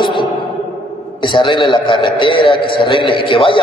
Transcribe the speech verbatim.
que se arregle la carretera, que se arregle y que vaya